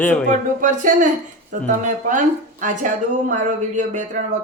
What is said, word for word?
super duper છે ને તો તમે પણ આ જાદુ મારો વિડીયો બે ત્રણ વખત